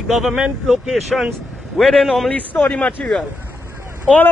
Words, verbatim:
government locations where they normally store the material. All